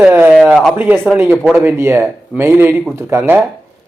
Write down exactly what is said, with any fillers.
அப்ளிகேஷனை நீங்கள் போட வேண்டிய மெயில் ஐடி கொடுத்துருக்காங்க.